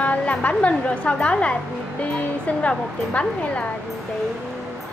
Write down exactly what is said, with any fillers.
Làm bánh mình rồi sau đó là đi xin vào một tiệm bánh hay là chị